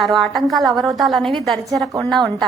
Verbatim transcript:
ఆటంకాలు అవరోధాలు అనేవి దరిచేరకుండా ఉంటాయి.